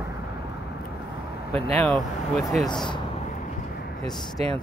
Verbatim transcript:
But now, with his his stance